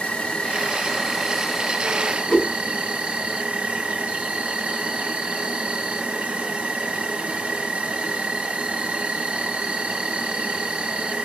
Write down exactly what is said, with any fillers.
(no speech)